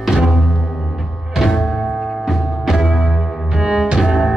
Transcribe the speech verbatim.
(no speech)